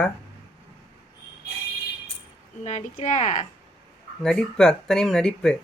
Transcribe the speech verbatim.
நடிக்கிறா நடிப்பு அத்தனையும் நடிப்பு.